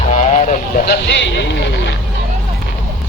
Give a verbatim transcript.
ਲੱਸੀ